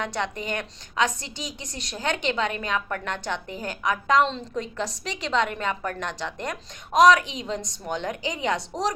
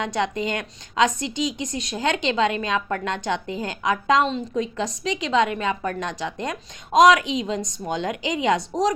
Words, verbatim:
चाहते हैं, अ सिटी किसी शहर के बारे में आप पढ़ना चाहते हैं, अ टाउन कोई कस्बे के बारे में आप पढ़ना चाहते हैं, और इवन स्मॉलर एरियाज और